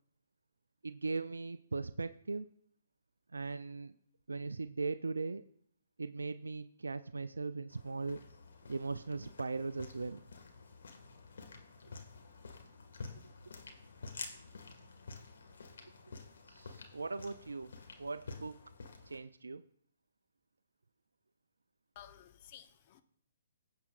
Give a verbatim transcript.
It gave me perspective, and when you see day to day, it made me catch myself in small emotional spirals as well. What about you? What book changed you? Um, see,